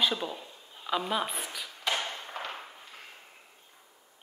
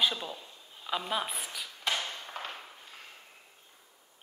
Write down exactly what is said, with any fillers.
A must.